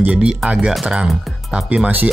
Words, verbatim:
jadi agak terang, tapi masih